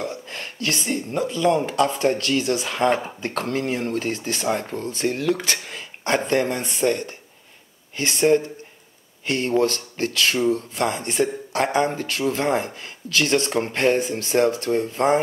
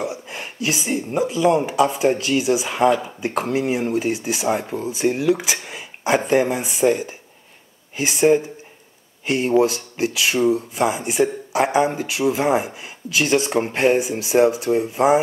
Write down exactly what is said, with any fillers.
You see, not long after Jesus had the communion with his disciples, he looked at them and said, he said he was the true vine. He said, I am the true vine. Jesus compares himself to a vine.